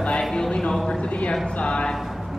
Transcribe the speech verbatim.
Leg yielding over to the outside.